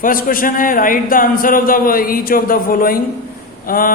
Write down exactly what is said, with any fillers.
First question है right the answer of the each of the following.